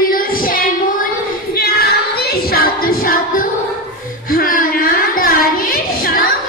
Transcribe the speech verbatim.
শ্যামল গ্রামে শত শত হানাদারের